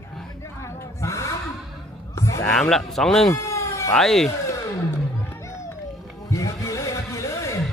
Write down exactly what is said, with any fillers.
สามละสองหนึ่งไป